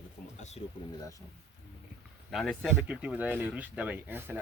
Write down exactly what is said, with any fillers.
dafa mu assuré pollinisation. Dans les serres de culture, vous avez les ruches d'abeilles installées